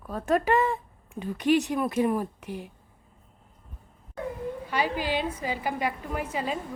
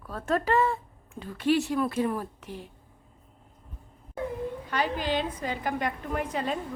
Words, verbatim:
কতটা ঢুকিয়েছি মুখের মধ্যে। Hi friends, welcome back to my channel